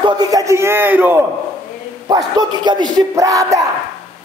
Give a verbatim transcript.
Pastor que quer dinheiro, pastor que quer vestir Prada,